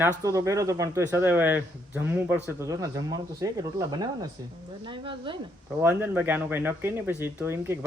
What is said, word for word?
નાસ્તો તો કર્યો તો પણ તોય સદાય જમવું પડશે. તો જો ને જમવાનું તો છે કે રોટલા બનાવવાના છે? બનાવ્યા જ હોય ને. તો વાંધો ને બાકી આનું કઈ નક્કી નહીં. પછી તો એમ કે